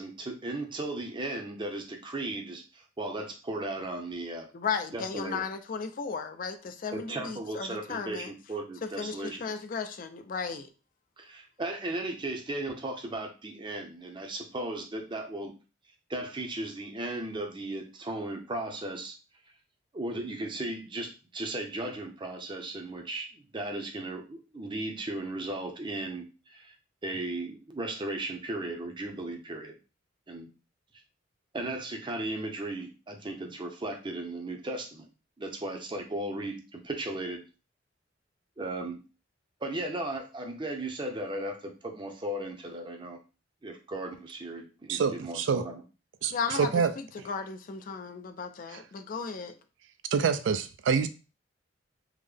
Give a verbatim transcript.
until, until the end that is decreed, well, that's poured out on the uh, right. Daniel nine and twenty four. Right, the seventy weeks are determined to finish the transgression. Right. In any case, Daniel talks about the end, and I suppose that that will that features the end of the atonement process, or that you could see just to say judgment process, in which that is going to lead to and result in a restoration period or jubilee period, and and that's the kind of imagery I think that's reflected in the New Testament. That's why it's like all recapitulated. Um, But yeah, no, I, I'm glad you said that. I'd have to put more thought into that. I know if Gordon was here, he'd so, be more so, thought. Yeah, I'm so gonna have to speak to Gordon sometime about that. But go ahead. So Caspers, are you